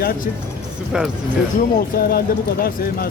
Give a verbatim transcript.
Gerçek süpersin ya. Çocuğum olsa herhalde bu kadar sevmez.